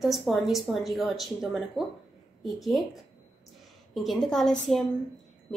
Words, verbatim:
ఎంత స్పాంజీ స్పాంజీగా వచ్చిందో మనకు ఈ కేక్. ఇంకెందుకు ఆలస్యం,